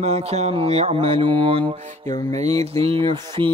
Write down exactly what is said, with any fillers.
ما كانوا يعملون يومئذ يوفي